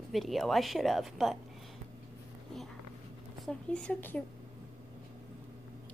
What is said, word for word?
video. I should have, but yeah. So he's so cute.